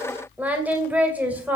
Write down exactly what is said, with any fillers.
London Bridge is falling.